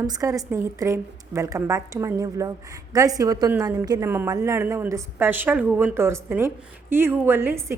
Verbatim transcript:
ನಮಸ್ಕಾರ ಸ್ನೇಹಿತರೆ, welcome back to my new vlog. Guys, ಇವತ್ತೊಂದು ನಾನು ನಿಮಗೆ ನಮ್ಮ ಮಲೆನಾಡಿನ ಒಂದು ಸ್ಪೆಷಲ್ ಹೂವನ್ನು ತೋರಿಸ್ತೀನಿ. ಈ ಹೂವಲ್ಲಿ